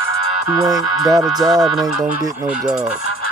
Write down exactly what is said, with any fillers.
who ain't got a job and ain't gonna get no job.